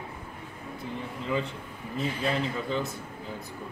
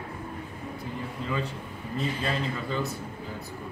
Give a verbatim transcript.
Ты нет, не очень. Не, я не готовился. Я